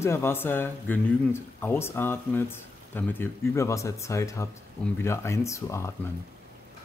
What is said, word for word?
Unter Wasser genügend ausatmet, damit ihr Überwasserzeit habt, um wieder einzuatmen.